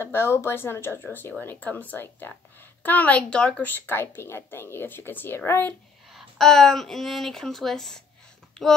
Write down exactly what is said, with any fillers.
the bow, but it's not a transparency when it comes like that. Kind of like darker sky pink, I think, if you can see it right. Um, and then it comes with, well,